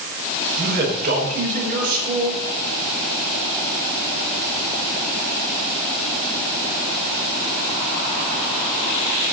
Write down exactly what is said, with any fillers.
You had donkeys in your school?